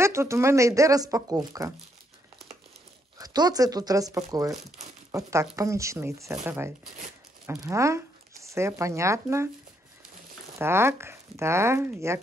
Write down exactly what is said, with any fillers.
Тут у мене йде розпаковка. Хто це тут розпаковує? Отак, помічниця, давай. Ага, все понятно. Так, да, як